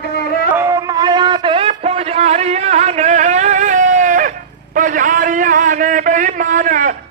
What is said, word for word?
ਮਾਇਆ ਦੇ ਪੁਜਾਰੀਆਂ ਨੇ ਪੁਜਾਰੀਆਂ ਨੇ ਬੇਈਮਾਨ